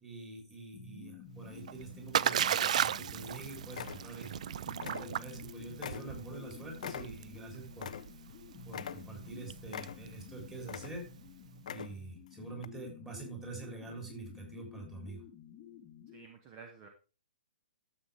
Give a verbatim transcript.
y, y, y por ahí tienes tiempo para, para que te llegue y puedes comprar el, el precio. Pues yo te deseo la mejor de las suertes y, y gracias por, por compartir este, esto que quieres hacer, y seguramente vas a encontrar ese regalo significativo para tu amigo. Sí, muchas gracias, bro.